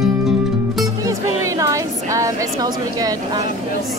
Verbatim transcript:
I think it's been really nice. Um, it smells really good. Um, it's